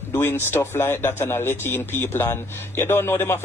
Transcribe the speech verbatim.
doing stuff like that and letting people, and you don't know them.